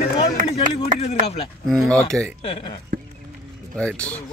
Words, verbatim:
Phone பண்ணி சொல்லி கூட்டிட்டு வந்திருக்காப்ல. Okay right.